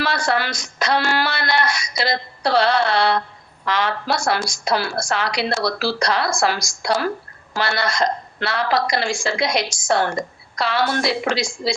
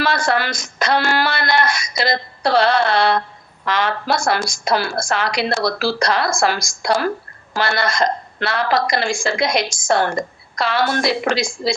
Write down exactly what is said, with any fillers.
సంస్థం మనః కృత్వా ఆత్మ సంస్థం సా కింద వద్దు థా సంస్థం మనః నా పక్కన విసర్గ హెచ్ సౌండ్ కా ముందు ఎప్పుడు